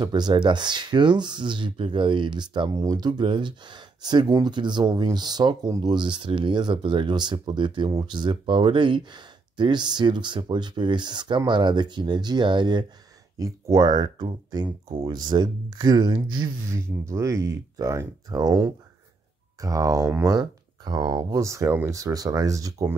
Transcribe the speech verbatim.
apesar das chances de pegar ele estar muito grande. Segundo, que eles vão vir só com duas estrelinhas, apesar de você poder ter um multi-Z Power aí. Terceiro, que você pode pegar esses camaradas aqui na diária. E quarto, tem coisa grande vindo aí, tá? Então, calma, calma. Realmente os personagens de começo